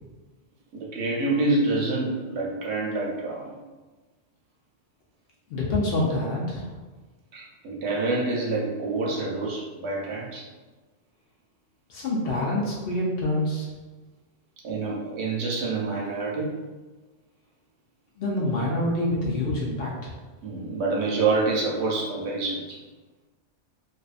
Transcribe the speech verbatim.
The creativity doesn't like trend like drama. Depends on that. The talent is like overshadows by trends. Some talents create trends, In a in just in a minority, then the minority with a huge impact. mm, but the majority supports comparison.